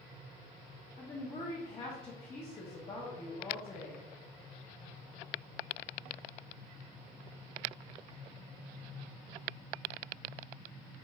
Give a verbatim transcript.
I've been worried half to pieces about you all day.